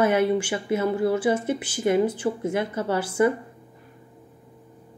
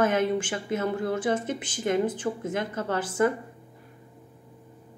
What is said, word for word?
Bayağı yumuşak bir hamur yoğuracağız ki pişilerimiz çok güzel kabarsın.